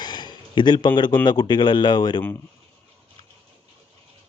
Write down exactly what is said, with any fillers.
ഇതിൽ പങ്കെടുക്കുന്ന കുട്ടികളെല്ലാവരും